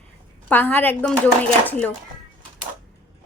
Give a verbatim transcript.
পাহাড় একদম জমে গেছিল।